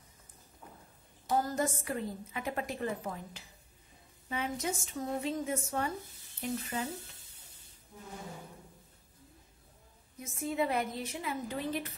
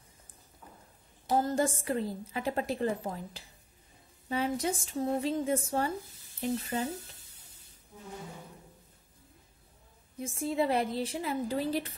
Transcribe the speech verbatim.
on the screen at a particular point. Now I am just moving this one in front. You see the variation. I am doing it